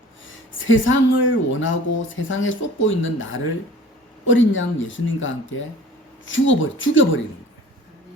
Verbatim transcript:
세상을 원하고 세상에 쏟고 있는 나를 어린 양 예수님과 함께 죽어버리, 죽여버리는 거예요.